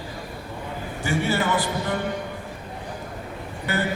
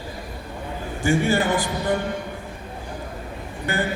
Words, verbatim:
Delhi hospital में